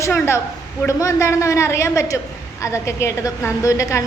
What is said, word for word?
ഉണ്ടാവും. കുടുംബം എന്താണെന്ന് അവൻ അറിയാൻ പറ്റും. അതൊക്കെ കേട്ടതും നന്ദുവിൻ്റെ കണ്ണ്